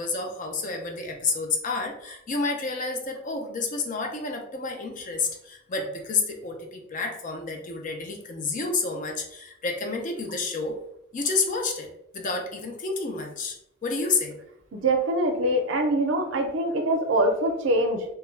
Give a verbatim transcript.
Of howsoever the episodes are, you might realize that, oh, this was not even up to my interest. But because the O T T platform that you readily consume so much recommended you the show, you just watched it without even thinking much. What do you say? Definitely, and you know, I think it has also changed